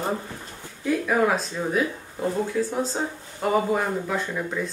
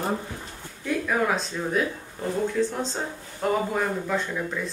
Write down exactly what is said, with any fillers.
E è una azione, ho voluto pensare, ho voluto fare una presa.